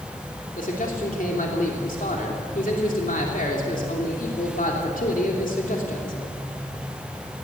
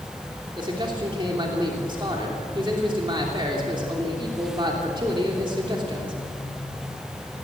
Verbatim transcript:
A suggestion came, I believe, from Stoddard, whose interest in my affairs was only equalled by the fertility of his suggestions.